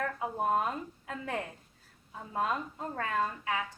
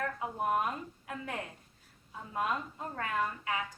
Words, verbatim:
along, amid, among, around, at,